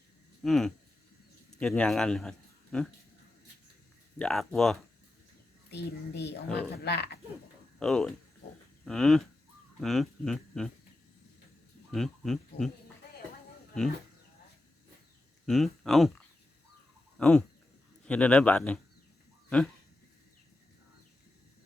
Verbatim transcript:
อืมเห็นอย่างอันเลยครับอยากบ่ตีนดีออกมาขลาดโอ้อืมอืมอืมอืมอืมอืมอืมอืมอืมเอาเอาเห็นได้บาทนี่ฮะ